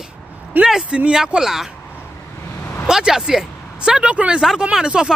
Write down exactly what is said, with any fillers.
Next ni akola. What you say? Say documents are command so far.